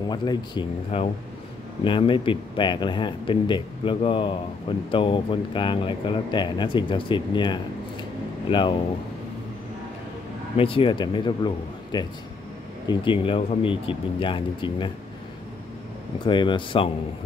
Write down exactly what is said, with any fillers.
วัดไร่ขิงเขานะไม่ปิดแปลกเลยฮะเป็นเด็กแล้วก็คนโตคนกลางอะไรก็แล้วแต่นะสิ่งศักดิ์สิทธิ์เนี่ยเราไม่เชื่อแต่ไม่ลบหลู่แต่จริงๆแล้วเขามีจิตวิญญาณจริงๆนะเคยมาส่อง